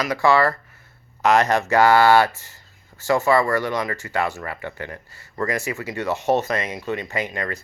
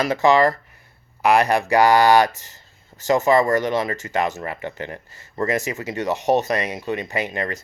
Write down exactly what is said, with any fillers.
on the car. I have got, so far we're a little under two thousand wrapped up in it. We're going to see if we can do the whole thing, including paint and everything.